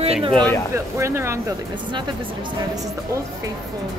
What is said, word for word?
We're in, the wrong, yeah. we're in the wrong building. This is not the visitor center. This is the Old Faithful